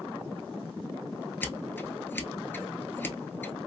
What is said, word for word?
(no speech)